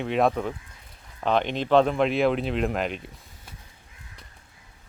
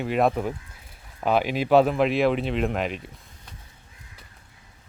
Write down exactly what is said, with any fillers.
വീഴാത്തത്. ഇനിയിപ്പോൾ അതും വഴിയെ ഒടിഞ്ഞ് വീഴുന്നതായിരിക്കും.